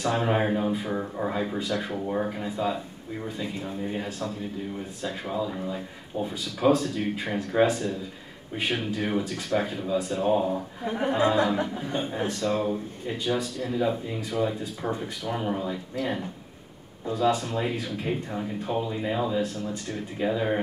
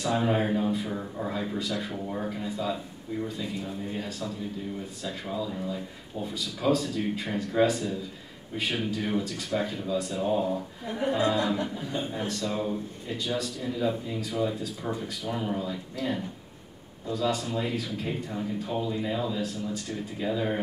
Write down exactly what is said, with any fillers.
Simon and I are known for our hypersexual work, and I thought we were thinking, oh, maybe it has something to do with sexuality. And we're like, well, if we're supposed to do transgressive, we shouldn't do what's expected of us at all. Um, and so it just ended up being sort of like this perfect storm where we're like, man, those awesome ladies from Cape Town can totally nail this, and let's do it together.